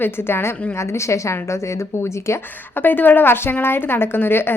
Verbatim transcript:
വെച്ചിട്ടാണ് അതിന് ശേഷമാണ് കേട്ടോ ഇത് പൂജിക്കുക. അപ്പോൾ ഇത് ഇവിടെ വർഷങ്ങളായിട്ട് നടക്കുന്നൊരു